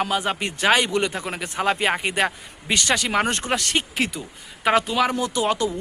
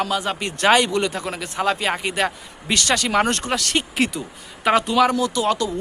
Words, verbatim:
মাযহাবি যাই বলে থাকো নাকি, সালাফি আকীদা বিশ্বাসী মানুষগুলো শিক্ষিত, তারা তোমার মতো অত